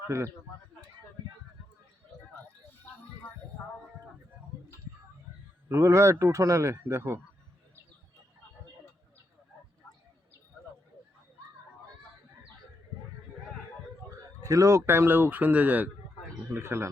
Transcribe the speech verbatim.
ফেলে রুবেল ভাই একটু উঠো নালে দেখো খেলো টাইম লাগুক সন্ধ্যে যাক খেলা